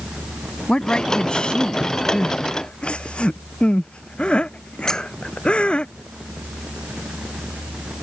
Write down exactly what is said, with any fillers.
What right had she?